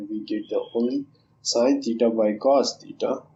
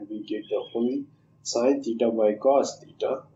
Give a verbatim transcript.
we get the whole sine theta by cos theta.